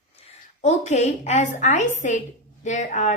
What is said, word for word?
Okay, as I said, there are